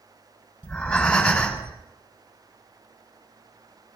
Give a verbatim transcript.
(no speech)